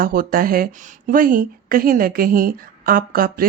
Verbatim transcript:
होता है, वहीं कहीं ना कहीं आपका